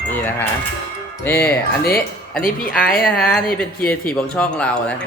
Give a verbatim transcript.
นี่นะคะนี่อันนี้อันนี้พี่ไอซ์นะฮะนี่เป็นครีเอทีฟของช่องเรานะคะ